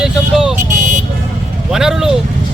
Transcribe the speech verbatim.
దేశంలో వనరులు